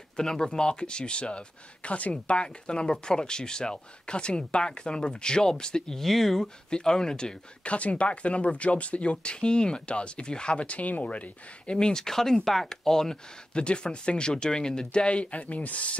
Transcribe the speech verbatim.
the number of markets you serve, cutting back the number of products you sell, cutting back the number of jobs that you, the owner, do, cutting back the number of jobs that your team does if you have a team already. It means cutting back on the different things you're doing in the day, and it means